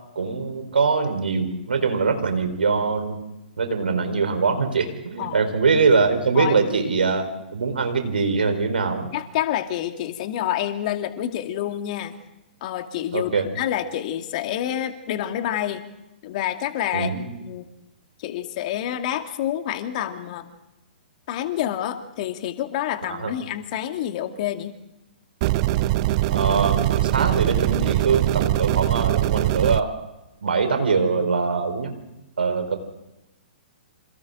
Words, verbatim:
Cũng có nhiều, nói chung là rất là nhiều do nói chung Đà Nẵng nhiều hàng quán lắm chị. Ờ. Em không biết ý là em không biết Rồi. là chị, à, muốn ăn cái gì hay là như thế nào? Chắc chắc là chị chị sẽ nhờ em lên lịch với chị luôn nha. Ờ, chị dự định đó OK. là chị sẽ đi bằng máy bay và chắc là Ừm. ừm, chị sẽ đáp xuống khoảng tầm ờ, tám giờ á, thì thì lúc đó là À tầm đó thì ha. ăn sáng cái gì thì OK nhỉ? Ờ, ăn sáng thì nói chung chị cứ tầm cỡ khoảng, a, quanh cỡ, a, bảy tám giờ là ổn nhất, ờ, cực.